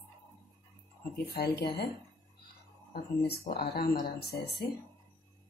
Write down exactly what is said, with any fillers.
अब ये फैल गया है। अब हम इसको आराम आराम से ऐसे